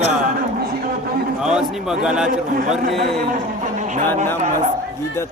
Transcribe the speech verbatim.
Hawaasni magaalaa jiru warri naannaa masjiida